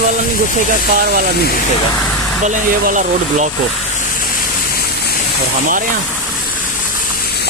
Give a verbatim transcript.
वाला नहीं घुसेगा, कार वाला नहीं घुसेगा, भले ये वाला रोड ब्लॉक हो। और हमारे यहाँ